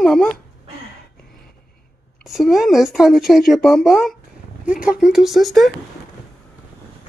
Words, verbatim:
Mama? Savannah, it's time to change your bum bum? You talking to sister?